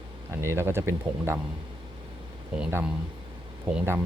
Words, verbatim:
อันนี้แล้วก็จะเป็นผงดำผงดำผงดำ